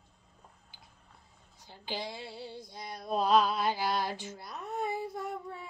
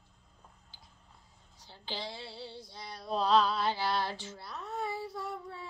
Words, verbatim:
So 'cause I wanna drive around.